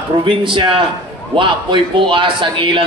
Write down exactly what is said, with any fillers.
probinsya, wa po'y puas ang ilang